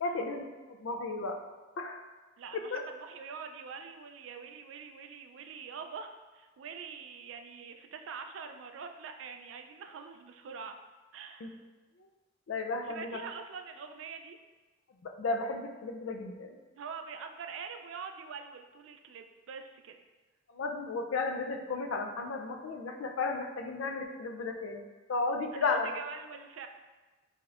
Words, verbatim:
يا سيدي ماضي بقى. لا محمد محي بيقعد يولي ولي يا ويلي ويلي ويلي ويلي يابا ويلي يعني في تسع عشر مرات. لا يعني عايزين نخلص بسرعة. لا يبقى سمعتيها اصلا الاغنية دي؟ ده بحب الكليب ده جدا. هو بيأجر قارب ويقعد يولول طول الكليب بس كده. والله هو فعلا نزل كوميك على محمد محي ان احنا فعلا محتاجين نعمل الكليب ده تاني. تقعدي كده على